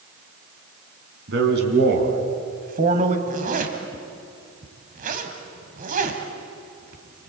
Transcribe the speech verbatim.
There is war, formerly...